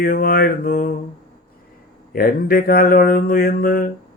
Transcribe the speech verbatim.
ായിരുന്നു എൻ്റെ കാൽ വഴുന്നു എന്ന്